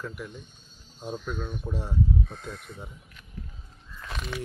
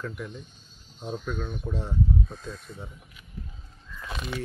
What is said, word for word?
ಗಂಟೆಯಲ್ಲಿ ಆರೋಪಿಗಳನ್ನು ಕೂಡ ಪತ್ತೆ ಹಚ್ಚಿದ್ದಾರೆ. ಈ